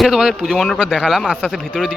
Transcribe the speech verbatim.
তোমাদের পুজো মণ্ডপটা দেখালাম, আস্তে আস্তে ভিতরে